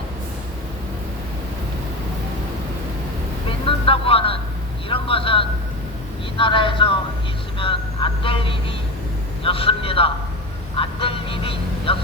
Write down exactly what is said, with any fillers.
믿는다고 하는 이런 것은 이 나라에서 있으면 안 될 일이었습니다. 안 될 일이었습니다.